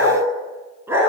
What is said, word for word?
(no speech)